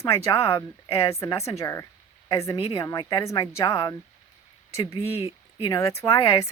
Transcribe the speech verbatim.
my job as the messenger, as the medium. Like, that is my job to be, you know, that's why I